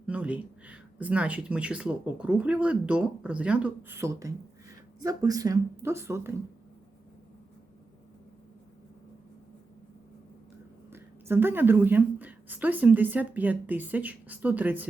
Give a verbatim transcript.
нулі. Значить, ми число округлювали до розряду сотень. Записуємо до сотень. Завдання друге. сто сімдесят п'ять тисяч сто тридцять